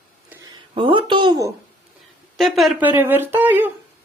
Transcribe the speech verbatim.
Готово. Тепер перевертаю